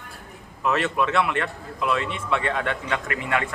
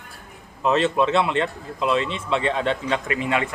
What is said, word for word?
Oh ya, keluarga melihat kalau ini sebagai ada tindak kriminalisasi